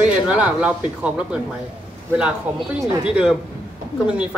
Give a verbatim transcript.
เห็นไหมล่ะเราปิดคอมแล้วเปิดไมค์เวลาคอมมันก็ยังอยู่ที่เดิมก็มันมีไฟ